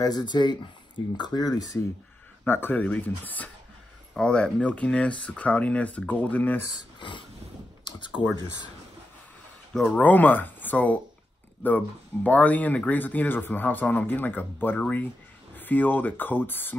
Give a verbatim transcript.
hesitate. You can clearly see, not clearly, but you can see all that milkiness, the cloudiness, the goldenness. It's gorgeous. The aroma, so the barley and the grapes, I think it is, are from the hops on. I'm getting like a buttery feel that coats